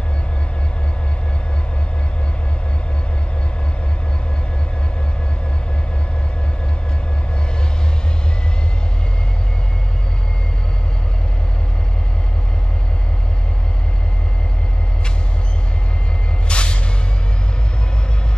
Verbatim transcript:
(no speech)